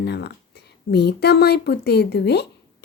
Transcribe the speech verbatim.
මේ තමයි පුතේ දුවේ